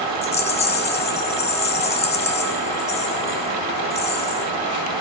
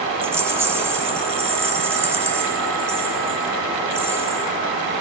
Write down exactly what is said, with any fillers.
(no speech)